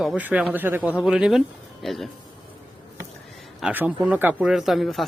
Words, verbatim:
অবশ্যই আমাদের সাথে কথা বলে নেবেন। এই যে আর সম্পূর্ণ কাপড়ের তো আমি